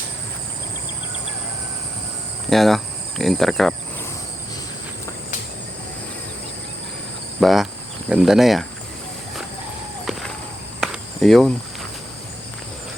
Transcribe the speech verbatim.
Yan o, intercrop. Ba, ganda na yan. Ayun.